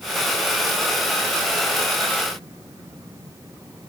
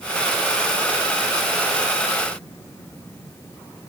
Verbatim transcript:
(no speech)